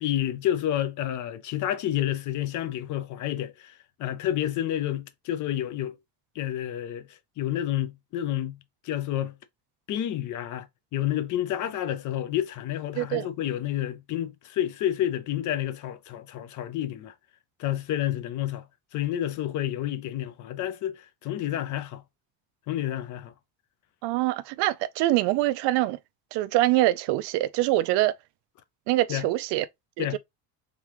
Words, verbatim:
比就说呃其他季节的时间相比会滑一点，啊、特别是那个就说有有呃有那种那种叫做冰雨啊，有那个冰渣渣的时候，你铲了以后，它还是对对会有那个冰碎碎碎的冰在那个草草草草地里嘛。它虽然是人工草，所以那个是会有一点点滑，但是总体上还好，总体上还好。哦，那就是你们会不会穿那种就是专业的球鞋？就是我觉得那个对球鞋也就对